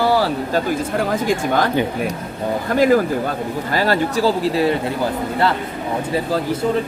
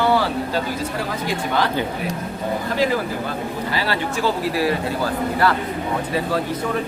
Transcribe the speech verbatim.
이따 또 이제 촬영하시겠지만 네. 네, 어, 카멜레온들과 그리고 다양한 육지 거북이들 데리고 왔습니다. 어, 어찌됐건 이 쇼를